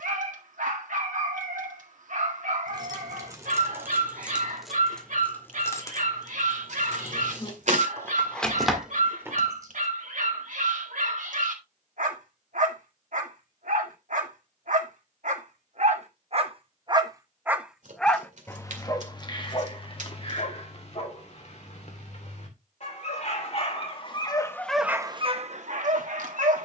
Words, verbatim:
(no speech)